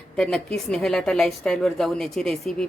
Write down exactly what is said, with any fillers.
तर नक्की स्नेहलता लाईफस्टाईलवर जाऊन याची रेसिपी